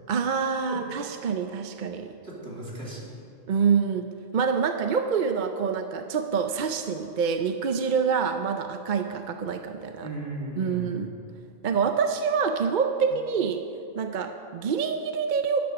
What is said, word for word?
ああ、確かに確かに。ちょっと難しい。うーん。まあでもなんかよく言うのはこうなんかちょっと刺してみて肉汁がまだ赤いか赤くないかみたいな。ううん。ん。なんか私は基本的になんかギリギリで